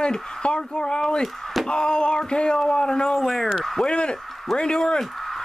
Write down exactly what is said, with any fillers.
Hardcore Holly. Oh, R K O out of nowhere. Wait a minute. Randy Orton.